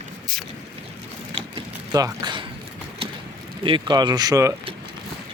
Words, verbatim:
Так. І кажу, що